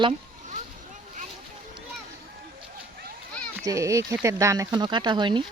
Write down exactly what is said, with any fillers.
যে এই ক্ষেতের ধান এখনো কাটা হয়নি।